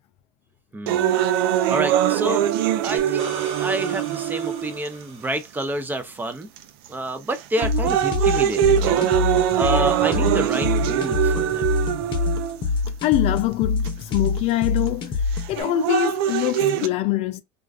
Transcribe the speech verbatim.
Hmm. All right. So I think I have the same opinion. Bright colors are fun, uh, but they are kind of intimidating. You know, uh, I need the right mood for them. I love a good smoky eye though. It always looks glamorous.